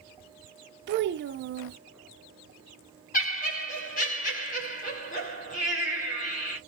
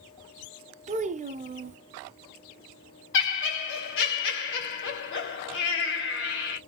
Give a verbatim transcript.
Buyurun.